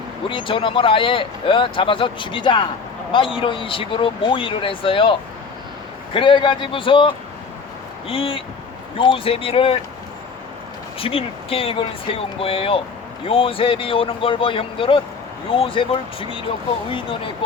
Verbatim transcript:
우리 저놈을 아예 어, 잡아서 죽이자 막 이런 식으로 모의를 했어요. 그래가지고서 이 요셉이를 죽일 계획을 세운 거예요. 요셉이 오는 걸 본 형들은 요셉을 죽이려고 의논했고